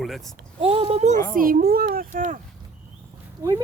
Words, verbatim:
โอ้มะม่วงสีม่วงอะค่ะ